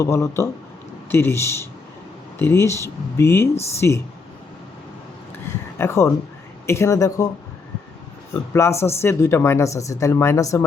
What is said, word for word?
বলো তো তিরিশ তিরিশ বি সি। এখন এখানে দেখো প্লাস আছে দুইটা মাইনাস আছে, তাহলে মাইনাসে